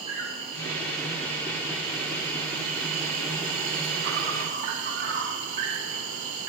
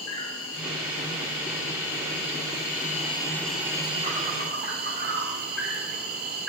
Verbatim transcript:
(no speech)